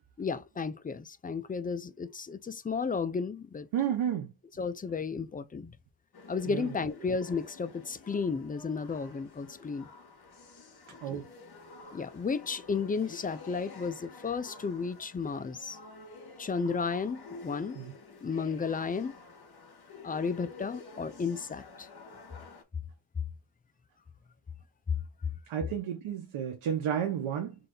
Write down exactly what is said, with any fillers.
Yeah, pancreas. Pancreas is it's it's a small organ, but Hmm. it's also very important. I was getting Yeah. pancreas mixed up with spleen. There's another organ called spleen. Oh. Yeah, which Indian satellite was the first to reach Mars? Chandrayaan one, Mangalayan, Aryabhatta, or INSAT? I think it is uh, Chandrayaan one.